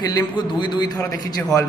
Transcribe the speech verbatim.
film को दुई दुई थर देखी हॉल